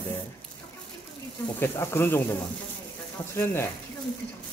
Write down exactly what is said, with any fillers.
네. 오케이, 딱 그런 정도만. 다 틀렸네.